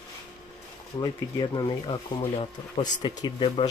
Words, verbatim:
коли під'єднаний акумулятор. Ось такі ДБЖ